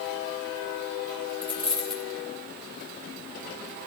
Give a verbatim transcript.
(no speech)